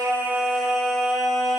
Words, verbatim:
(no speech)